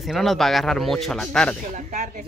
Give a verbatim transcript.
Si no nos va a agarrar mucho la tarde.